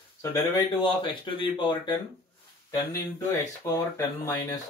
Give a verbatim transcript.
So derivative of x to the power ten, ten into x power ten minus